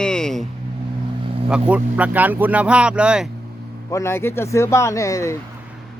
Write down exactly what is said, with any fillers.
นี่ประกันคุณภาพเลยคนไหนคิดจะซื้อบ้านเนี่ย